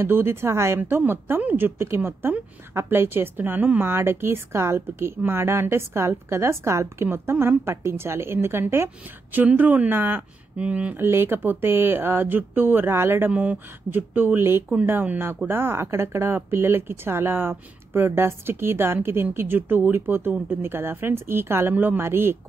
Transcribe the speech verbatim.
దూది సహాయంతో మొత్తం జుట్టుకి మొత్తం అప్లై చేస్తున్నాను. మాడకి స్కాల్ప్కి, మాడ అంటే స్కాల్ప్ కదా, స్కాల్ప్కి మొత్తం మనం పట్టించాలి. ఎందుకంటే చుండ్రు ఉన్న లేకపోతే జుట్టు రాలడము, జుట్టు లేకుండా ఉన్నా కూడా అక్కడక్కడ పిల్లలకి చాలా ఇప్పుడు డస్ట్కి దానికి దీనికి జుట్టు ఊడిపోతూ ఉంటుంది కదా ఫ్రెండ్స్. ఈ కాలంలో మరీ ఎక్కువ